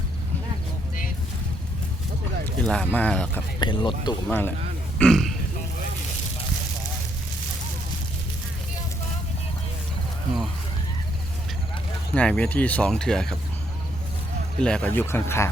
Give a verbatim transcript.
กีฬามากแล้วครับเห็นรถตู้มากเลยง่ายเวทีสองเถื่อครับที่แรกก็อยู่ข้าง